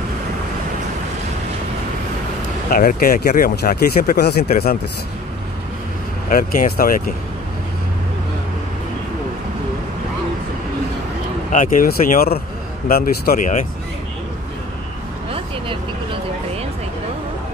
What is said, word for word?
A ver qué hay aquí arriba, muchachos. Aquí hay siempre cosas interesantes. A ver quién está hoy aquí. Ah, aquí hay un señor dando historia, ¿ves? No, tiene artículos de prensa y todo.